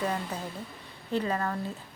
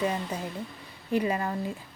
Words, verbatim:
ಅಂತ ಹೇಳಿ ಇಲ್ಲ ನಾವು ನಿ